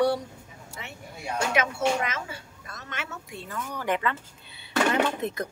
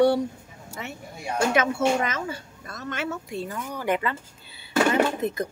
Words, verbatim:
bơm. Đấy, bên trong khô ráo nè. Đó, máy móc thì nó đẹp lắm. Máy móc thì cực